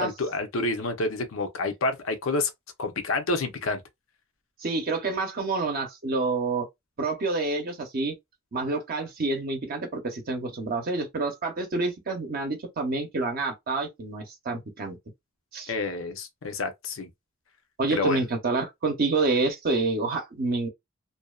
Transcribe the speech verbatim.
al, tu- al turismo, entonces dice como que hay, par- hay cosas con picante o sin picante. Sí, creo que más como lo, nas- lo propio de ellos, así, más local, sí es muy picante porque sí están acostumbrados a ellos, pero las partes turísticas me han dicho también que lo han adaptado y que no es tan picante. Es, exacto, sí. Oye, Pero pues me bueno, encantó hablar contigo de esto y oja- me